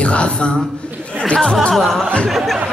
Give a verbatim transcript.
des ravins, des trottoirs.